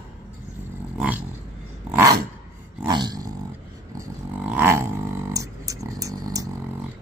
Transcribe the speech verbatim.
(no speech)